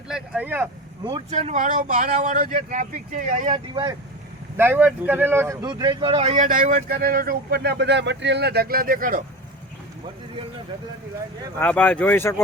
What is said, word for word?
એટલે અહીંયા મૂળચંદ વાળો બારા વાળો જે ટ્રાફિક છે અહીંયા ડિવાઈડ ડાયવર્ટ કરેલો છે. દૂધરેજ વાળો અહીંયા ડાયવર્ટ કરેલો છે. ઉપરના બધા મટીરિયલના ઢગલા દેખાડો. મટીરિયલના ઢગલાની લાઈન આ બા જોઈ શકો.